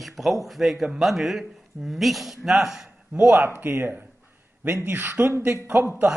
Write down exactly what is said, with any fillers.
ich brauche wegen Mangel nicht nach Moab gehen. Wenn die Stunde kommt, der